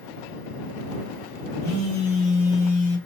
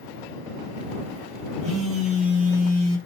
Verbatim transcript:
(no speech)